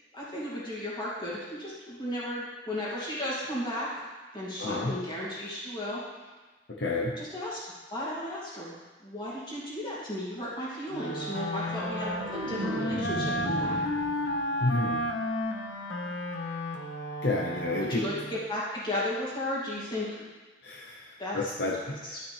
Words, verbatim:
I think it would do your heart good if you just whenever whenever she does come back, and sh I Uh-huh. can guarantee she will Okay. just ask her, flat out ask her, "Why did you do that to me? You hurt my feelings, you know, I felt we had a a different relationship than that." Mhm. Yeah, you know, it'd Would you be like to get back together with her? Do you think that's that's that